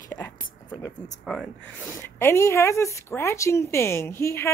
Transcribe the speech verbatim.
cat for the futon. And he has a scratching thing. He has